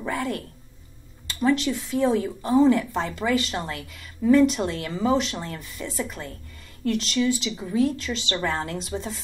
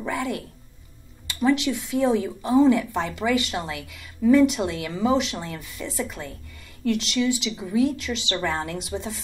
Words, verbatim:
ready. Once you feel you own it vibrationally, mentally, emotionally, and physically, you choose to greet your surroundings with a